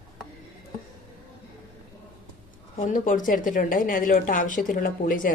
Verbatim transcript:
ഒന്ന് പൊടിച്ചെടുത്തിട്ടുണ്ട്. ഇനി അതിലോട്ട് ആവശ്യത്തിനുള്ള പുളി ചേർത്ത്